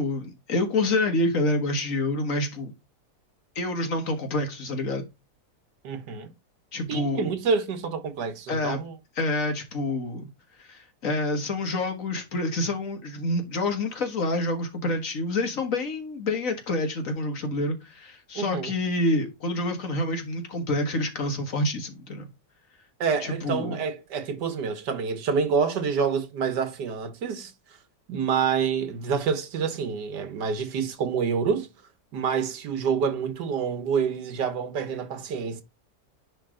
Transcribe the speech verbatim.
Eu consideraria que a galera gosta de euro, mas, tipo, euros não tão complexos, tá ligado? Uhum. Tipo... E tem muitos euros que não são tão complexos. É, então... é tipo... É, são jogos que são jogos muito casuais, jogos cooperativos. Eles são bem, bem ecléticos até com o jogo de tabuleiro. Só uhum. que quando o jogo vai ficando realmente muito complexo, eles cansam fortíssimo, entendeu? É, tipo... então é, é tipo os meus também. Eles também gostam de jogos mais desafiantes, mas desafiantes no sentido assim, é mais difíceis como euros, mas se o jogo é muito longo, eles já vão perdendo a paciência.